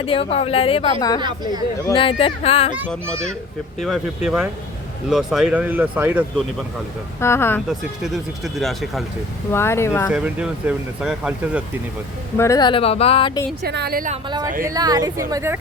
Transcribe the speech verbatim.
देव पावला रे बाबा. नाहीतर हा मध्ये fifty by fifty by side आणि साईडच दोन्ही पण खालचे. हा हा नंतर सिक्स्टी थ्री सिक्स्टी थ्री असे खालचे. वा रे वा. सेव्हन्टी वन सेव्हन्टी सगळ्या खालच्याच आहेत तिन्ही पण. बरं झालं बाबा, टेन्शन आलेलं आम्हाला. वाटलेलं आरएसी मध्ये